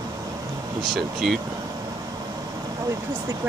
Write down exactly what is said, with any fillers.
He's so cute. Oh, he puts the